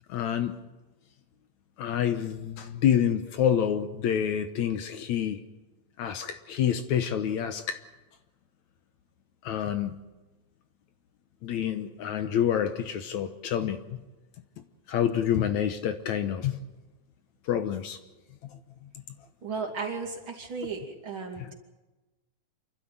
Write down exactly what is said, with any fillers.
and I didn't follow the things he asked. He especially asked, and the and you are a teacher, so tell me, how do you manage that kind of problems? Well, I was actually um,